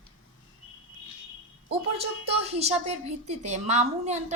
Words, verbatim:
উপযুক্ত হিসাবের ভিত্তিতে মামুন